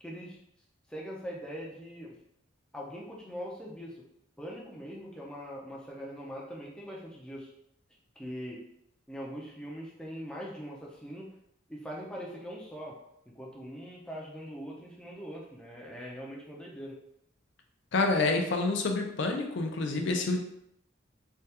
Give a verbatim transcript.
que eles seguem essa ideia de alguém continuar o serviço. Pânico mesmo, que é uma, uma saga renomada, também tem bastante disso. Que em alguns filmes tem mais de um assassino e fazem parecer que é um só, enquanto um está ajudando o outro e ensinando o outro, né? É realmente uma doideira. Cara, é, e falando sobre Pânico, inclusive esse